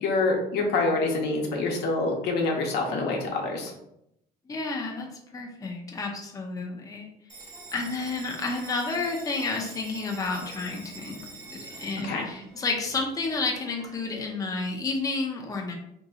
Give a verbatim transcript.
your your priorities and needs, but you're still giving of yourself in a way to others. Yeah, that's perfect. Absolutely. And then another thing I was thinking about trying to include in Okay. it's like something that I can include in my evening or night